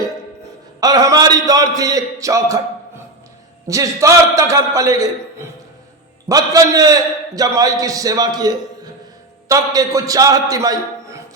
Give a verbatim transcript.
और हमारी दौड़ थी एक चौखट। जिस दौर तक हम पले गए, बचपन में जब माई की सेवा किए तब के कुछ चाहत थी माई